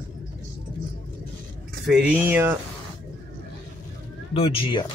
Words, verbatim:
Feirinha do dia.